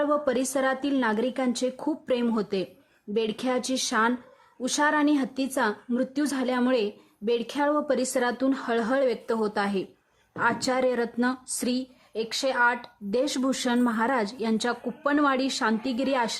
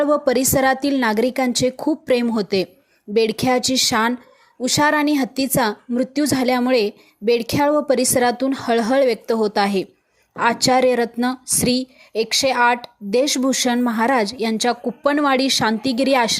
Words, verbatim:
व परिसरातील नागरिकांचे खूप प्रेम होते. बेडख्याळची शान उषाराणी हत्तीचा मृत्यू झाल्यामुळे बेडख्याळ व परिसरातून हळहळ व्यक्त होत आहे. आचार्यरत्न श्री एकशे आठ देशभूषण महाराज यांच्या कुप्पणवाडी शांतिगिरी आश्रम